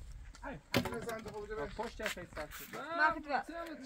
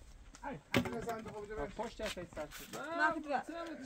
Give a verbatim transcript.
Pojď, já teď starczy.